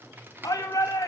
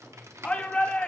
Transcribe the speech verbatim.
Are you ready?